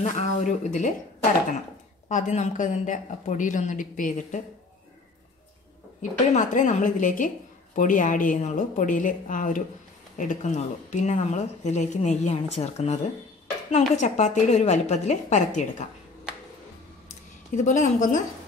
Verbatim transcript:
ആ ഒരു ഇതിൽ പരത്തണം. ആദ്യം നമുക്കതിൻ്റെ പൊടിയിലൊന്ന് ഡിപ്പ് ചെയ്തിട്ട്, ഇപ്പോഴും മാത്രമേ നമ്മളിതിലേക്ക് പൊടി ആഡ് ചെയ്യുന്നുള്ളൂ, പൊടിയിൽ ആ ഒരു എടുക്കുന്നുള്ളൂ. പിന്നെ നമ്മൾ ഇതിലേക്ക് നെയ്യാണ് ചേർക്കുന്നത്. നമുക്ക് ചപ്പാത്തിയുടെ ഒരു വലുപ്പത്തിൽ പരത്തിയെടുക്കാം. ഇതുപോലെ നമുക്കൊന്ന്